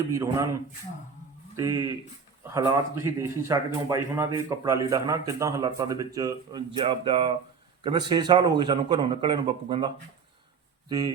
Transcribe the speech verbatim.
ਵੀਰ ਉਹਨਾਂ ਨੂੰ ਤੇ ਹਾਲਾਤ ਤੁਸੀਂ ਦੇਖ ਹੀ ਸਕਦੇ ਹੋ ਬਾਈ ਉਹਨਾਂ ਦੇ ਕੱਪੜਾ ਲੀੜਾ ਹੈ ਨਾ ਕਿੱਦਾਂ ਹਾਲਾਤਾਂ ਦੇ ਵਿੱਚ ਆਪਦਾ ਕਹਿੰਦਾ ਛੇ ਸਾਲ ਹੋ ਗਏ ਸਾਨੂੰ ਘਰੋਂ ਨਿਕਲੇ ਨੂੰ ਬਾਪੂ ਕਹਿੰਦਾ ਤੇ